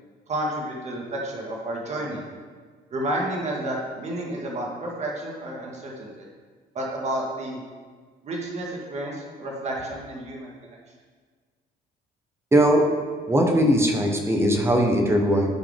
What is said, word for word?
contribute to the texture of our journey, reminding us that meaning is about perfection or uncertainty, but about the richness, experience, reflection, and human connection. You know, what really strikes me is how you intertwine